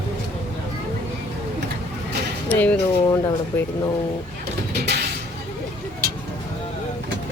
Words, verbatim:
ദൈവം കൊണ്ട് അവിടെ പോയിരുന്നു.